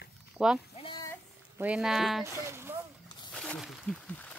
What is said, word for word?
¿Cuál? Buenas. Buenas.